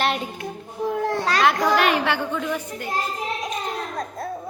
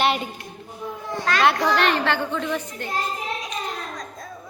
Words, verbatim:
ବାଘ କାହିଁ ବାଘ କୋଉଠି ବସି ଦେଖ